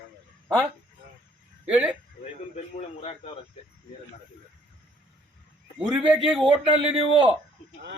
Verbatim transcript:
ಹಾ ಹೇಳಿ, ಮುರಿಬೇಕೀಗ ಓಟ್ನಲ್ಲಿ ನೀವು.